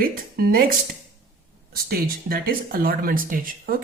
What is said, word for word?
with next stage, that is allotment stage. Okay.